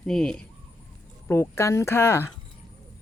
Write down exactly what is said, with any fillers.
นี่ปลูกกันค่ะ